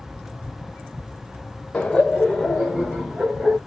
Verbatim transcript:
(no speech)